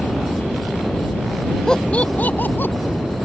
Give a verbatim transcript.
(no speech)